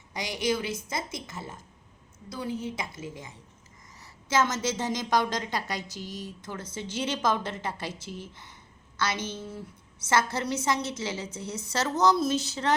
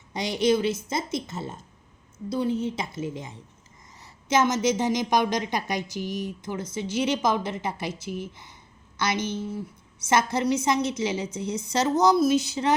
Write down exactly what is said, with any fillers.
एव्हरेस्टचा तिखाला दोन्ही टाकलेले आहेत. त्यामध्ये धने पावडर टाकायची, थोडंसं जिरे पावडर टाकायची आणि साखर मी सांगितलेलंच. हे सर्व मिश्रण